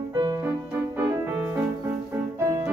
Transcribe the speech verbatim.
(no speech)